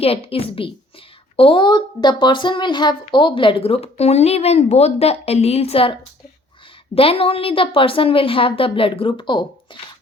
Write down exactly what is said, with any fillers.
get is B. O, the person will have O blood group only when both the alleles are O. Then only the person will have the blood group O.